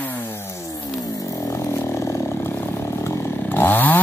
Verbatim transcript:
(no speech)